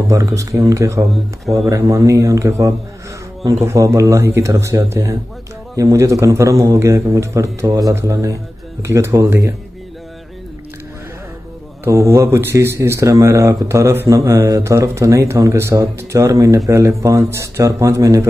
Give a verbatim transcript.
बारक उसके उनके ख्वाब ख्वाब रहमानी है, उनके ख्वाब उनको ख्वाब अल्लाह ही की तरफ से आते हैं। ये मुझे तो कन्फर्म हो गया कि मुझ पर तो अल्लाह ताला ने हकीकत खोल दी है। तो हुआ कुछ इस, इस तरह मेरा तारफ तारफ तो नहीं था उनके साथ। चार महीने पहले पाँच चार पाँच महीने